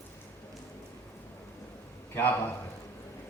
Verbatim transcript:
क्या बात है।